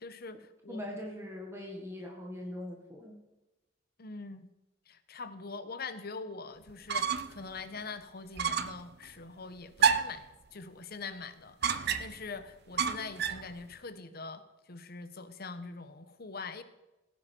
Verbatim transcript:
就是后边就是卫衣，然后运动服。嗯，差不多。我感觉我就是可能来加拿大头几年的时候也不太买，就是我现在买的，但是我现在已经感觉彻底的就是走向这种户外。